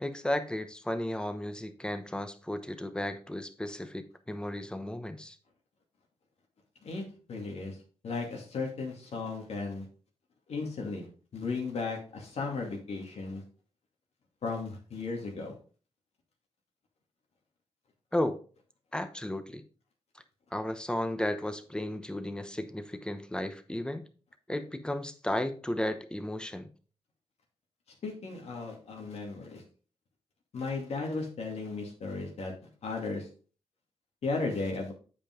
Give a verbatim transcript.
Exactly, it's funny how music can transport you to back to specific memories or moments. It really is. Like a certain song can instantly bring back a summer vacation from years ago. Oh, absolutely. Or a song that was playing during a significant life event, it becomes tied to that emotion. Speaking of uh, memories, my dad was telling me stories that others the other day ab-